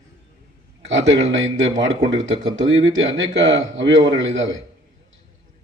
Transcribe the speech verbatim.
ಖಾತೆಗಳನ್ನ ಹಿಂದೆ ಮಾಡಿಕೊಂಡಿರ್ತಕ್ಕಂಥದ್ದು, ಈ ರೀತಿ ಅನೇಕ ಅವ್ಯವಹಾರಗಳಿದ್ದಾವೆ.